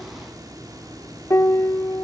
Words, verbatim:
(no speech)